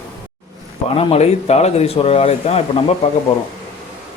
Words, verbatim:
பனமலை தாளகிரீஸ்வரர் ஆலயத்தான் இப்போ நம்ம பார்க்க போகிறோம்.